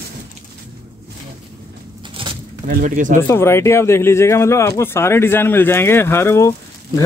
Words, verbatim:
Velvet के साथ। दोस्तों वैरायटी आप देख लीजिएगा, मतलब आपको सारे डिजाइन मिल जाएंगे, हर वो